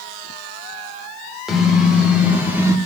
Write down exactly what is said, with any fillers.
(no speech)